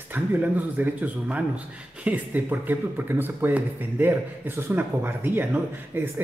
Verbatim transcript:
están violando sus derechos humanos. Este, ¿por qué? Pues porque no se puede defender. Eso es una cobardía, ¿no? Es,